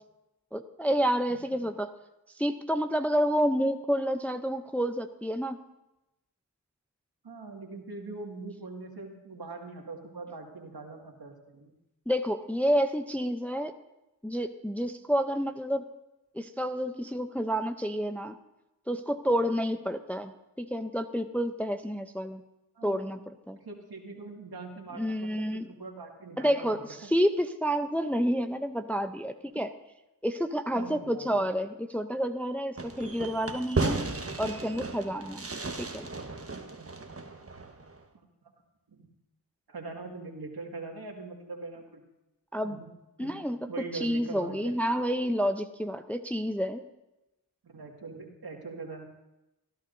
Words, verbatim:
अरे यार ऐसे कैसे होता। सीप तो मतलब अगर वो मुंह खोलना चाहे तो वो खोल सकती है ना। हाँ लेकिन फिर भी वो मुंह खोलने से बाहर नहीं आता, उसको पूरा काट के निकालना पड़ता है उसके लिए। देखो ये ऐसी चीज है जि, जिसको अगर मतलब इसका अगर किसी को खजाना चाहिए ना तो उसको तोड़ना ही पड़ता है। ठीक है मतलब बिल्कुल तहस नहस वाला हाँ तोड़ना पड़ता है। मतलब सीपी को भी जान से मारना पड़ता है, फिर उसको पूरा काट के हम्म, निकालना देखो पड़ता है। सीप इसका आंसर नहीं है, मैंने बता दिया ठीक है। इसका हाँ आंसर कुछ बताओ। और है। ये छोटा सा घर है, इसका खिड़की दरवाजा नहीं है और इसके अंदर खजाना है। ठीक है। खजाना मतलब लिटरल खजाना या फिर मतलब है ना कुछ। अब नहीं मतलब कुछ वही लॉजिक चीज का बात होगी, है। हाँ वही लॉजिक की बात है, चीज है। एक्चुअल एक्चुअल खजाना।